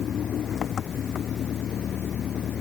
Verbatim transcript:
(no speech)